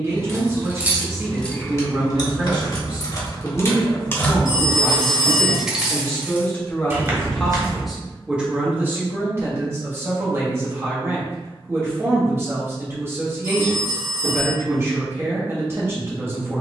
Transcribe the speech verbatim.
engagements which succeeded between the Roman and French troops. The wounded of Rome were brought into custody and disposed throughout the different hospitals, which were under the superintendence of several ladies of high rank, who had formed themselves into associations, the better to ensure care and attention to those unfortunate.